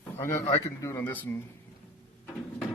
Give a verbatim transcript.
I'm gonna, I can do it on this one.